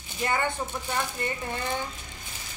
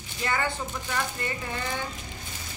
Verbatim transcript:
ग्यारह सौ पचास रेट है।